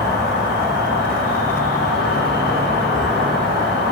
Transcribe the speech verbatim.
(no speech)